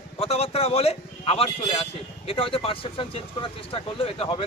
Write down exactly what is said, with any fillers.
কথাবার্তা বলে আবার চলে আসে। এটা হয়তো পারসেপশন চেঞ্জ করার চেষ্টা করলেও এটা হবে